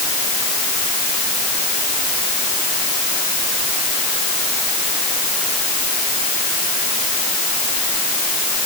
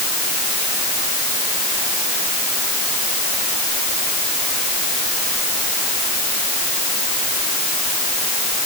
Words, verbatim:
(no speech)